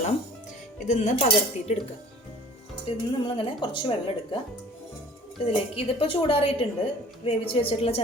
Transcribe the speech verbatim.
വെള്ളം ഇതിന്ന് പകർത്തിയിട്ട് എടുക്കുക. ഇതിന്ന് നമ്മളിങ്ങനെ കുറച്ച് വെള്ളം എടുക്കുക. ഇതിലേക്ക് ഇതിപ്പോൾ ചൂടാറിയിട്ടുണ്ട്. വേവിച്ച് വെച്ചിട്ടുള്ള